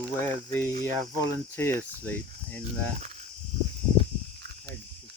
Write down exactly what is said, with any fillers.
where the uh, volunteers sleep in the